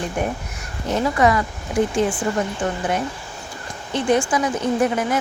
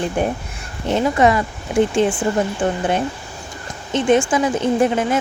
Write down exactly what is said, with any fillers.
ಇದೆ. ಏನಕ್ಕೆ ರೀತಿ ಹೆಸರು ಬಂತು ಅಂದರೆ ಈ ದೇವಸ್ಥಾನದ ಹಿಂದೆಗಡೆನೆ